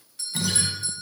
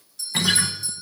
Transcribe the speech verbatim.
(no speech)